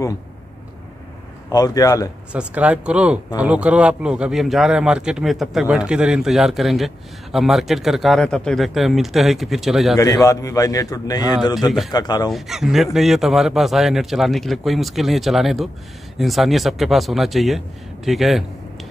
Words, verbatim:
और क्या हाल है? सब्सक्राइब करो, फॉलो करो आप लोग। अभी हम जा रहे हैं मार्केट में, तब तक बैठ के इधर इंतजार करेंगे। अब मार्केट करके आ रहे हैं, तब तक देखते हैं मिलते हैं कि फिर चले जाते हैं। गरीब आदमी भाई, नेट उठ नहीं है, इधर उधर धक्का खा रहा हूँ। नेट नहीं है तो हमारे पास आया नेट चलाने के लिए, कोई मुश्किल नहीं है, चलाने दो। इंसानियत सबके पास होना चाहिए, ठीक है।